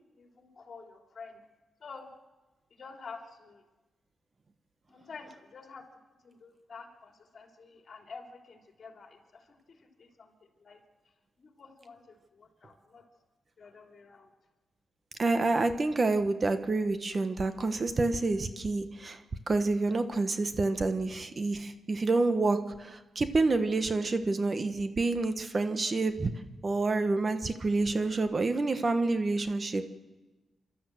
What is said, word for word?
even call your friend. So you just have to sometimes you just have to put in those, that consistency and everything together. It's a fifty-fifty something. Like you both want it to work out, not the other way around. I, I I think I would agree with you on that. Consistency is key because if you're not consistent and if if if you don't work, keeping a relationship is not easy. Being it friendship or romantic relationship or even a family relationship,